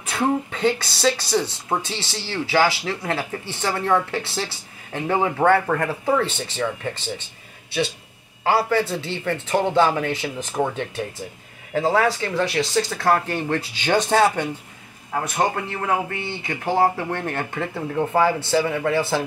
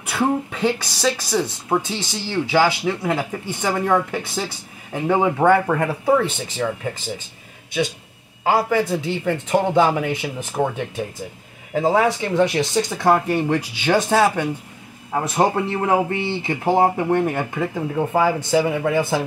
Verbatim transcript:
two pick sixes for T C U. Josh Newton had a fifty-seven yard pick six, and Miller Bradford had a thirty-six yard pick six. Just offense and defense, total domination, and the score dictates it. And the last game was actually a six o'clock game, which just happened. I was hoping U N L V could pull off the win. I predicted them to go five and seven. Everybody else had